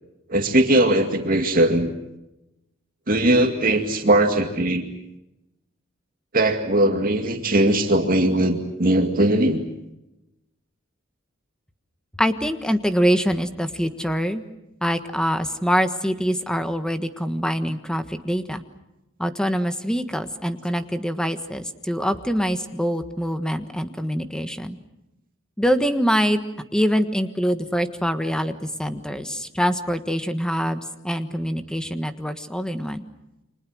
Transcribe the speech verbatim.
And speaking of integration, do you think smart city tech will really change the way we live daily? I think integration is the future. Like uh, smart cities are already combining traffic data, autonomous vehicles, and connected devices to optimize both movement and communication. Building might even include virtual reality centers, transportation hubs, and communication networks all in one.